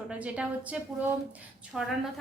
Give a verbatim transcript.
যেটা হচ্ছে পুরো ছড়ানো